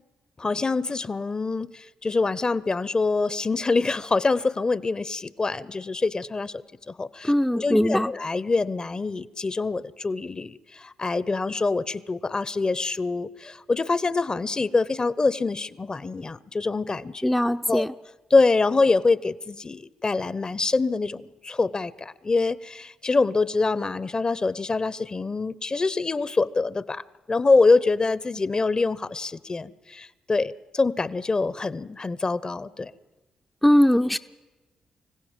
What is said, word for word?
好像自从就是晚上比方说形成了一个好像是很稳定的习惯，就是睡前刷刷手机之后，我嗯，就越明白。来越难以集中我的注意力。哎，比方说我去读个二十页书，我就发现这好像是一个非常恶性的循环一样，就这种感觉。了解。对，然后也会给自己带来蛮深的那种挫败感。因为其实我们都知道嘛，你刷刷手机、刷刷视频，其实是一无所得的吧。然后我又觉得自己没有利用好时间，对，这种感觉就很很糟糕，对。嗯，是